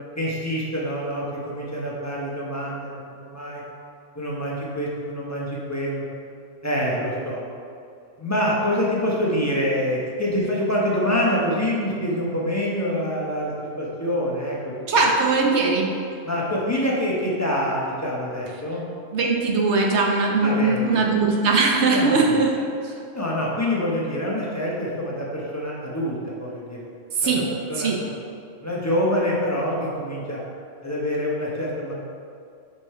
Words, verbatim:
che insistono, no, che cominciano a fargli domande: "Ma come mai tu non mangi questo, tu non mangi quello?" Eh, lo so. Ma cosa ti posso dire? Ti ti faccio qualche domanda così mi spieghi un po' meglio la la situazione, ecco. Certo, volentieri. Ma tua figlia che che età ha, diciamo, adesso? ventidue, già una Va un bene. un'adulta. No, no, quindi voglio dire, è una scelta insomma da persona adulta, voglio dire, da una Sì, persona sì. una giovane però che comincia ad avere una certa ma